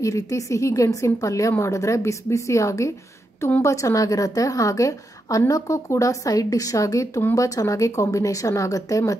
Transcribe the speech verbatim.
ಈ ರೀತಿ ಸಿಹಿ ಗೆಣಸಿನ ಪಲ್ಯ ಮಾಡಿದ್ರೆ ಬಿಸಿ ಬಿಸಿಯಾಗಿ ತುಂಬ ಚೆನ್ನಾಗಿರುತ್ತೆ. ಹಾಗೆ ಅನ್ನಕ್ಕೂ ಕೂಡ ಸೈಡ್ ಡಿಶ್ ಆಗಿ ತುಂಬ ಚೆನ್ನಾಗಿ ಕಾಂಬಿನೇಷನ್ ಆಗುತ್ತೆ.